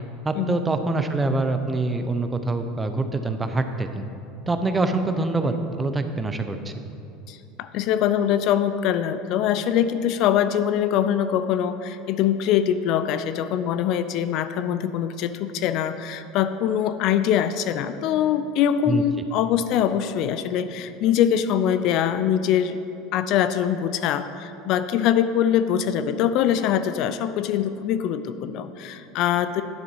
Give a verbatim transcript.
আপনি তো তখন আসলে আবার আপনি অন্য কোথাও আ ঘুরতে যান বা হাঁটতে যান। তো আপনাকে অসংখ্য ধন্যবাদ। ভালো থাকবেন আশা করছি। আপনার সাথে কথা বলে চমৎকার লাগলো। আসলে কিন্তু সবার জীবনে কখনো না কখনো একদম ক্রিয়েটিভ ব্লক আসে। যখন মনে হয় যে মাথার মধ্যে কোনো কিছু ঢুকছে না বা কোনো আইডিয়া আসছে না। তো এরকম উম জি। অবস্থায় অবশ্যই আসলে নিজেকে সময় দেয়া, নিজের আচার-আচরণ বোঝা বা কিভাবে করলে বোঝা যাবে, দরকার হলে সাহায্য চাওয়া সবকিছু কিন্তু খুবই গুরুত্বপূর্ণ। আ তো